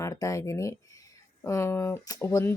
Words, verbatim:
ಮಾಡ್ತಾ ಇದ್ದೀನಿ. ಒಂದು